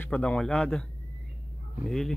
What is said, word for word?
para dar uma olhada nele.